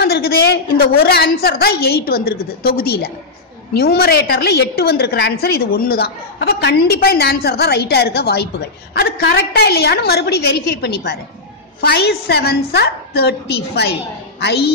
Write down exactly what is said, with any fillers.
வந்திருக்குது இந்த ஒரு ஆன்சர் தான் எயிட் வந்திருக்குது தொகுதியில நியூமரேட்டர்ல எட்டு வந்திருக்கிற ஆன்சர் இது ஒன்று தான். அப்ப கண்டிப்பா இந்த ஆன்சர் தான் ரைட்டா இருக்க வாய்ப்புகள். அது கரெக்டா இல்லையான்னு மறுபடியும் verify பண்ணிப்பாரு. Five sevens are thirty five. I